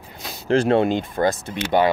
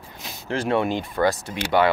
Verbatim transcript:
there's no need for us to be by